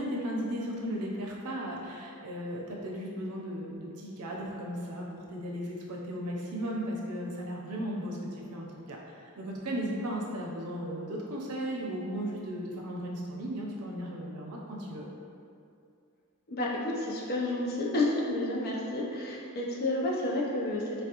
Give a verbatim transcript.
T'es plein d'idées, surtout ne les perds pas. Euh, tu as peut-être juste besoin de, de petits cadres comme ça pour t'aider à les exploiter au maximum parce que ça a l'air vraiment beau ce que tu fais en tout cas. Donc en tout cas, n'hésite pas hein, si tu as besoin euh, d'autres conseils ou au moins juste de, de faire un brainstorming, hein, tu peux revenir euh, vers moi quand tu veux. Bah, écoute, c'est super gentil. Déjà, merci. Et puis, heu, ouais, c'est vrai que ça fait